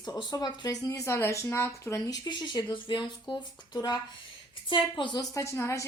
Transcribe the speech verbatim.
To osoba, która jest niezależna, która nie śpieszy się do związków, która chce pozostać na razie